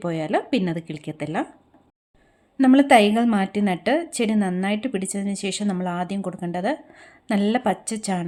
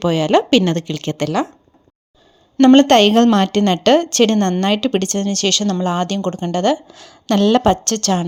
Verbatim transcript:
പോയാൽ പിന്നെ അത് കിളിക്കത്തില്ല. നമ്മൾ തൈകൾ മാറ്റി നട്ട് ചെടി നന്നായിട്ട് പിടിച്ചതിന് ശേഷം നമ്മൾ ആദ്യം കൊടുക്കേണ്ടത് നല്ല പച്ച ചാണകം